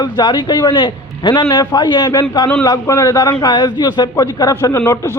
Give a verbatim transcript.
जारी कई वने हिननि एफ आई ए ॿियनि कानून लागू करण इदारनि खां एस डी ओ सेप्को जी करप्शन जो नोटिस